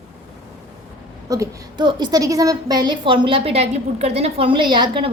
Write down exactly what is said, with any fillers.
okay, तो इस तरीके से हमें पहले फार्मूला पे डायरेक्टली पुट कर देना, फार्मूला याद करना